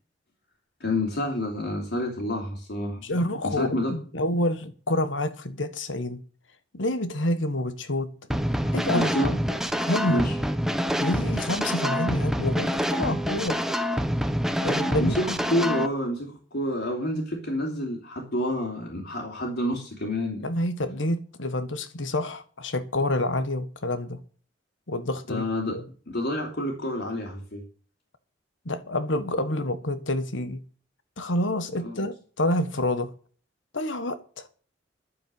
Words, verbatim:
كان سهل سهل يطلعها الصراحة. مش من ساعة ما اروخو ده. اول كرة معاك في الدقيقة تسعين، ليه بتهاجم وبتشوط؟ عيب عليك. كمل. دي خمسة في المية يا ابني، طلع كورة. ده امسكوا بالتاني. الكورة اه امسكوا الكورة، أو هانز فليك كان نزل حد ورا أو حد نص كمان. اما هي تبديلة ليفاندوسكي دي صح عشان الكور العالية والكلام ده والضغط ده ال... ده, ده ضيع كل الكورة العالية حرفيا. لا، قبل قبل ما الجون التالت يجي، انت خلاص انت خلاص. طالع انفرادة، ضيع وقت.